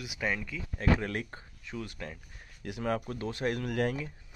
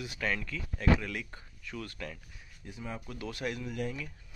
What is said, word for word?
stand की acrylic shoes stand, जिसमें आपको दो साइज़ मिल जाएंगे,